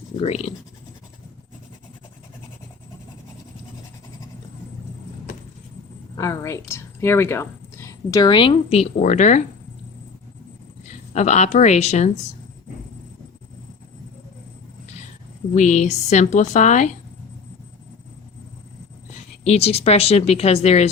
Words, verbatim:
green. All right, here we go. During the order of operations, we simplify each expression because there is